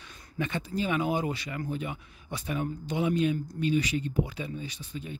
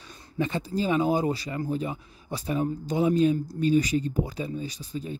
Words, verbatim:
Meg hát nyilván arról sem, hogy a, aztán a valamilyen minőségi bortermelést azt ugye